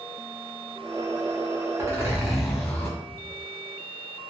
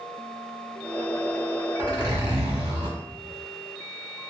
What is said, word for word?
(no speech)